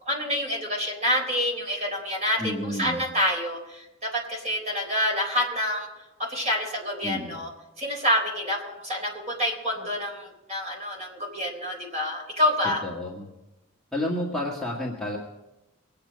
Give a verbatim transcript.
kung ano na yung edukasyon natin, yung ekonomiya natin, kung saan Mm. na tayo. Dapat kasi talaga lahat ng opisyales sa Mm. gobyerno, sinasabi nila kung saan napupunta yung pondo ng ng ano, ng gobyerno, 'di ba? Ikaw ba? Totoo. Alam mo para sa'kin tal